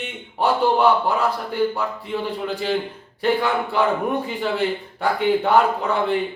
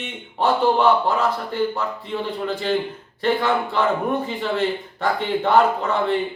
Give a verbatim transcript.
অথবা বারাসাতের প্রার্থী হতে চলেছেন সেখানকার মুখ হিসাবে তাকে দাঁড় করাবে